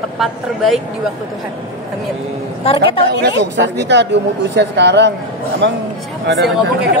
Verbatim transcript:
tepat terbaik di waktu Tuhan. Amin. Target tahun ini udah sukses nih Kak di umur usia sekarang. Emang ada rencana